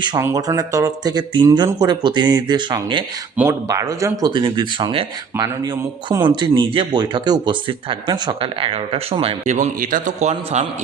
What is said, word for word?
সংগঠনের তরফ থেকে তিনজন করে প্রতিনিধিদের সঙ্গে মোট বারো জন প্রতিনিধির সঙ্গে মাননীয় মুখ্যমন্ত্রী নিজে বৈঠকে উপস্থিত থাকবেন সকাল এগারোটার সময়। এবং এটা তো কনফার্ম